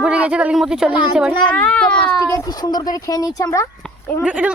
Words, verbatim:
ভরে গেছে, তাহলে মধ্যে চলে যেতে পারি। একদম মাছটিকে কি সুন্দর করে খেয়ে নিচ্ছি আমরা।